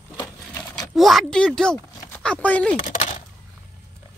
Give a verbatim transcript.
Wadidaw, apa ini?